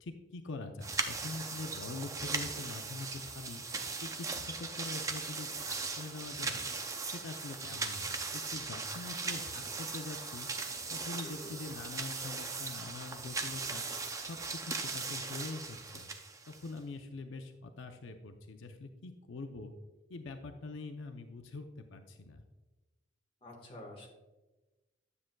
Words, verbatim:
ঠিক কী করা যায়? এখন আসলে বড় লক্ষ্যগুলোকে মাথার মধ্যে ভাবি একটু ছোট করে আসলে যদি করে দেওয়া যায় সেটা আসলে কেমন হয়? একটু যখন আসলে ভাগ করতে যাচ্ছি তখনই দেখছি যে নানান সমস্যা নানান জটিলতা সব কিছু সেটাকে হয়ে এসেছে। তখন আমি আসলে বেশ হতাশ হয়ে পড়ছি যে আসলে কি করব? এই ব্যাপারটা নিয়ে না আমি বুঝে উঠতে পারছি না। আচ্ছা।